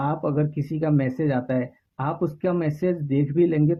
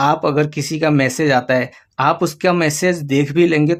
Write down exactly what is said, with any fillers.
आप अगर किसी का मैसेज आता है, आप उसका मैसेज देख भी लेंगे